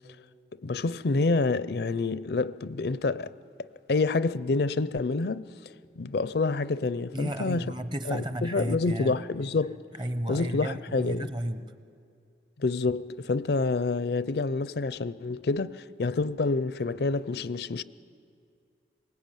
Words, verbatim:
باشوف إن هي يعني لأ ب أنت أي حاجة في الدنيا عشان تعملها بيبقى قصادها حاجة تانية، فأنت فيها عشان أيوه، هتدفع تمن تبقى حاجة لازم فيها. تضحي، بالضبط، أيوه، لازم أيوه، تضحي ليها بحاجة مميزات يعني. وعيوب. بالضبط، فأنت يا هتيجي على نفْسك عشان كده، يا هتفضل في مكانك مش مش مش